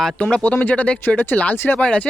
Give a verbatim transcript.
আর তোমরা প্রথমে যেটা দেখছো এটা হচ্ছে লাল সিরা পায়রা আছে।